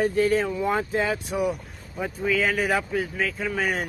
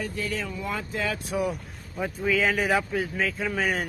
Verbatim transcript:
They didn't want that, so what we ended up is making them in